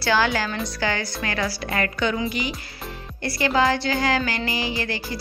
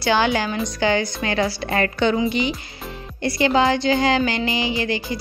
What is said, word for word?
चार लेमन्स का इसमें रस ऐड करूँगी। इसके बाद जो है मैंने ये देखिए